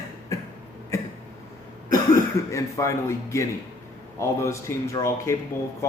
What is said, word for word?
and finally Guinea. All those teams are all capable of qualifying.